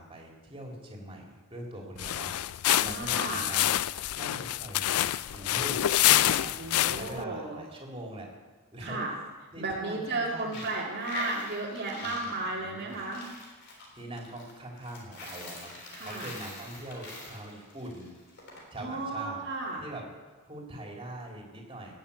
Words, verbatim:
ไปเที่ยวเชียงใหม่ด้วยตัวคนเดียวมันไม่ได้นั่งรถไฟเวลาหลายชั่วโมงแหละแบบนี้เจอคนแปลกหน้าเยอะแยะมากมายเลยไหมคะที่นั่งข้างๆของเราเขาเป็นนักท่องเที่ยวชาวญี่ปุ่นชาวต่างชาติที่แบบพูดไทยได้นิดหน่อย